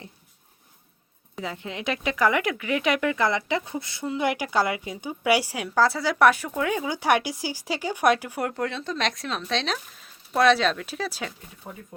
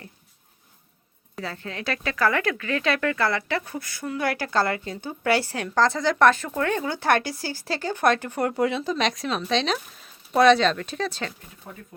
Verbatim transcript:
দেখেন এটা একটা কালার, এটা গ্রে টাইপের কালারটা, খুব সুন্দর একটা কালার কিন্তু। প্রাইস সেম পাঁচ হাজার পাঁচশো করে। এগুলো থার্টি সিক্স থেকে ফর্টি ফোর পর্যন্ত ম্যাক্সিমাম, তাই না, পরা যাবে, ঠিক আছে।